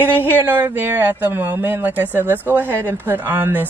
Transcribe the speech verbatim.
Neither here nor there at the moment. Like I said, let's go ahead and put on this